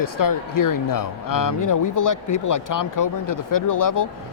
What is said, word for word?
start hearing no. Um, mm-hmm. You know, we've elected people like Tom Coburn to the federal level.